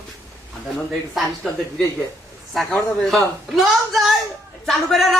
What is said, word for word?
আদানন্দ একটু চালিশ টাকা ঘুরে গিয়ে চা খাওয়া যাবে নাম যায় চালু করে